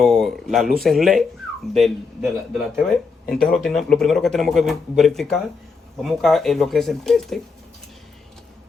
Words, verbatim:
las luces L E D del, de, la, de la T V. Entonces lo, tenemos, lo primero que tenemos que verificar, vamos a buscar lo que es el tester.